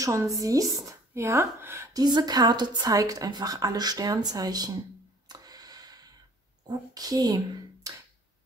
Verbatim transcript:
schon siehst, ja, diese Karte zeigt einfach alle Sternzeichen. Okay,